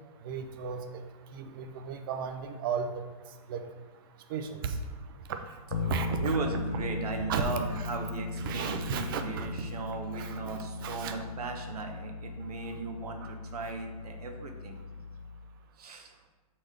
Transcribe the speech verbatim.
Waitrose, it keep me, me commanding all the like spacious. He was great. I loved how he explained each dish uh, with uh, so much passion. I, it made you want to try the, everything.